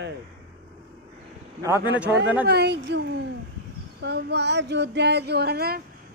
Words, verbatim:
आप इन्हें छोड़ देना। जो अयोध्या जो है ना